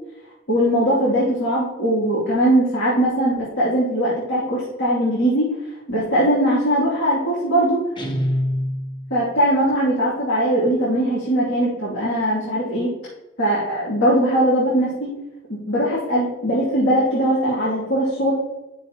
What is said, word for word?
والموضوع في بدايته صعب، وكمان ساعات مثلا بستأذن في الوقت بتاع الكورس بتاع الانجليزي، بستأذن عشان اروح على الكورس برضو، فبتاع المطعم يتعصب عليا ويقول لي طب مين هيشيل مكانك، طب انا مش عارف ايه. فبرضه بحاول اظبط نفسي، بروح اسال، بلف البلد كده واسال على فرص شغل.